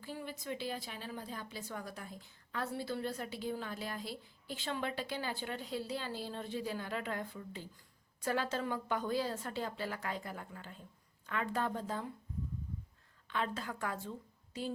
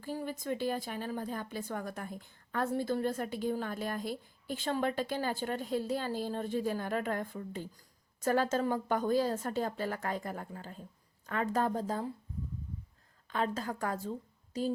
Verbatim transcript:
Cooking with Sweety या चॅनलमध्ये आपले स्वागत आहे। आज मी तुमच्यासाठी घेऊन आले आहे एक शंभर टक्के नॅचरल हेल्दी आणि एनर्जी देणारा ड्राय फ्रूट डी। चला तर मग पाहूया यासाठी आपल्याला काय काय लागणार आहे। आठ दहा बदाम, आठ दहा काजू, तीन